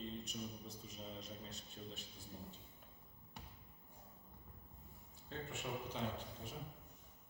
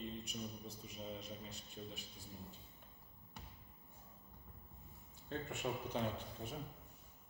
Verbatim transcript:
i liczymy po prostu, że, że jak najszybciej uda się to zmienić. Okay, proszę o pytania, proszę.